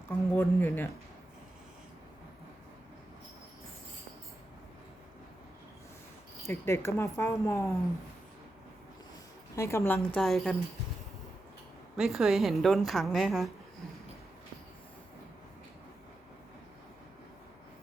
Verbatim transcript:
กังวลอยู่เนี่ยเด็กๆก็มาเฝ้ามองให้กำลังใจกันไม่เคยเห็นโดนขังไงคะ